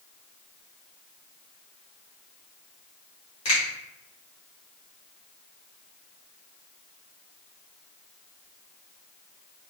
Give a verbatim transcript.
(no speech)